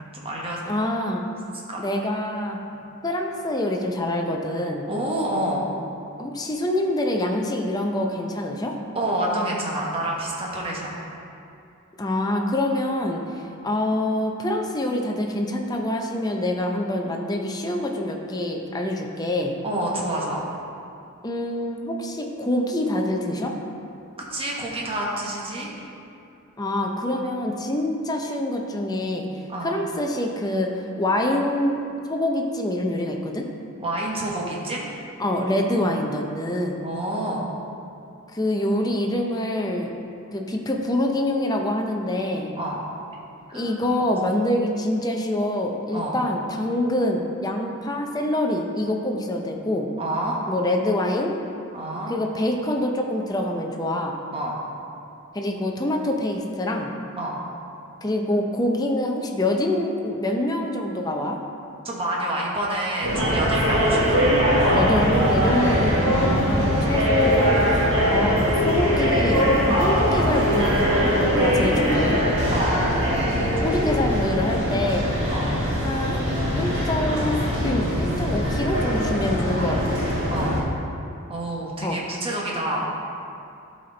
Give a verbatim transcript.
좀 알려줘. 아, 있을까? 내가 프랑스 요리 좀 잘 알거든. 오, 어. 혹시 손님들의 양식 이런 거 괜찮으셔? 어, 완전 괜찮아. 나랑 비슷한 또래셔. 아, 그러면, 어, 프랑스 요리 다들 괜찮다고 하시면 내가 한번 만들기 쉬운 거 좀 몇 개 알려줄게. 어, 좋아, 좋아. 음, 혹시 고기 다들 드셔? 그치? 고기 다 드시지? 아, 그러면 진짜 쉬운 것 중에 어. 프랑스식 그 와인 소고기찜 이런 요리가 있거든? 와인 소고기집? 어, 레드 와인 넣는 어, 그 요리 이름을 그 비프 부르기뇽이라고 하는데 어, 이거 만들기 진짜 쉬워. 어, 일단 당근, 양파, 샐러리 이거 꼭 있어야 되고 어, 뭐 레드 와인 어, 그리고 베이컨도 조금 들어가면 좋아. 어, 그리고 토마토 페이스트랑 어. 그리고 고기는 혹시 몇 인, 몇 명 정도가 와? 좀 많이 와. 이번에 좀 여덟 명 오시거든. 여덟 명? 여덟 명이면 최소 어, 소고기 한국에서 제일 좋네. 조리개살 구이를 할 때 어, 한 일 점 일 점 오 킬로그램 정도 주면 좋은 것 같아. 어. 어우, 되게 어, 구체적이다.